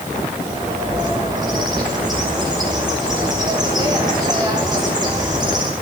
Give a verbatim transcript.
(no speech)